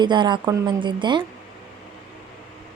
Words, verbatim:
ಚೂಡಿದಾರ್ ಹಾಕೊಂಡು ಬಂದಿದ್ದೆ.